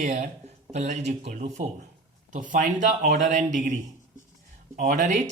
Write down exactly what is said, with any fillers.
here is equal to four. So find the order and degree. Order it